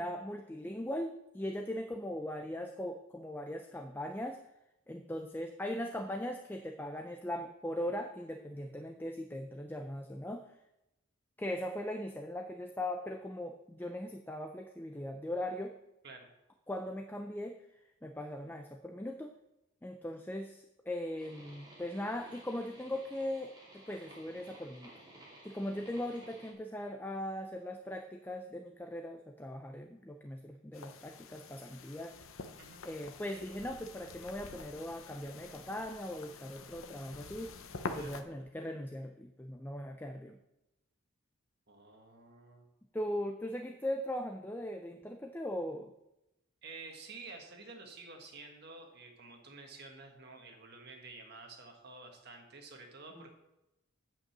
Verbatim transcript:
multilingüe y ella tiene como varias, como varias campañas. Entonces hay unas campañas que te pagan es la, por hora, independientemente de si te entran llamadas o no, que esa fue la inicial en la que yo estaba, pero como yo necesitaba flexibilidad de horario, claro. Cuando me cambié me pasaron a eso por minuto. Entonces eh, pues nada, y como yo tengo que, pues estuve en esa por minuto, y como yo tengo ahorita que empezar a hacer las prácticas de mi carrera, o sea, trabajar en lo que me surgen de las prácticas, pasantías, eh, pues dije, no, pues para qué me voy a poner o a cambiarme de campaña o a buscar otro trabajo así, pues voy a tener que renunciar y pues no, no voy a quedar bien. Ah. ¿Tú, ¿Tú seguiste trabajando de, de intérprete o...? Eh, sí, hasta ahorita lo sigo haciendo, eh, como tú mencionas, ¿no? El volumen de llamadas ha bajado bastante, sobre todo porque